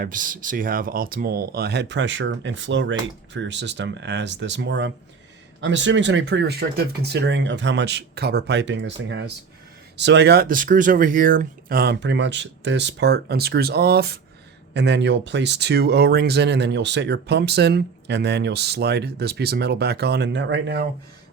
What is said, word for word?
So you have optimal uh, head pressure and flow rate for your system as this Mora. I'm assuming it's going to be pretty restrictive considering of how much copper piping this thing has. So I got the screws over here. Um, pretty much this part unscrews off, and then you'll place two O-rings in, and then you'll set your pumps in, and then you'll slide this piece of metal back on. And that right now,